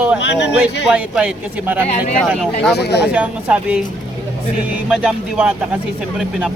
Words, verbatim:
Oh, wait, quiet, quiet kasi marami nagtatanong. Kasi ang sabi, si Madam Diwata kasi siyempre pinap